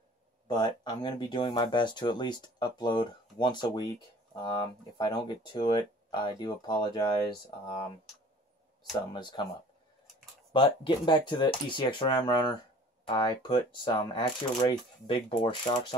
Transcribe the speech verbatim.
but I'm going to be doing my best to at least upload once a week. Um, if I don't get to it, I do apologize. Um, something has come up. But getting back to the E C X Ram Runner, I put some Axial Wraith big bore shocks